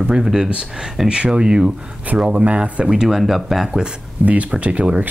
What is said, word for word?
derivatives and show you through all the math that we do end up back with these particular